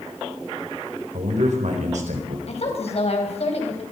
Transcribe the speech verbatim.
I wonder if my instinct would. I thought this is how I was flirting with